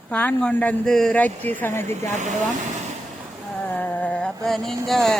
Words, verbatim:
பான் கொண்டு வந்து இறைச்சி சமைச்சு சாப்பிடுவோம். அப்போ நீங்கள்